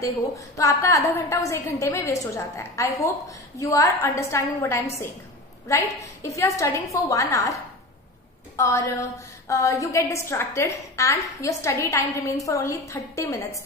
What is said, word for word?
हो तो आपका आधा घंटा उस एक घंटे में वेस्ट हो जाता है. I hope you are understanding what I am saying, right? If you are studying for one hour or uh, uh, you get distracted and your study time remains for only thirty minutes,